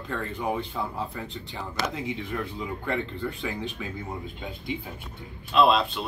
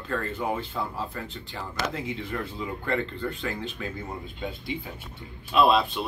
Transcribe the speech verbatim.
Perry has always found offensive talent, but I think he deserves a little credit because they're saying this may be one of his best defensive teams. Oh, absolutely.